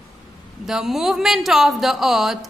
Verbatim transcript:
The movement of the earth